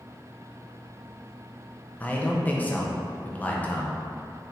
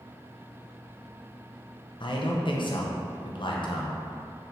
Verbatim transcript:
I don't think so, replied Tom.